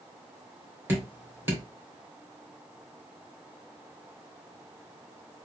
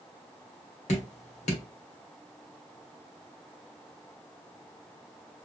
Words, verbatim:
(no speech)